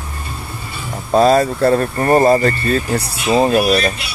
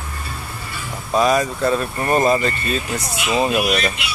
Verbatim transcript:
Rapaz, o cara veio pro meu lado aqui com esse som, galera.